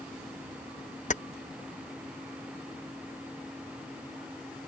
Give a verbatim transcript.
(no speech)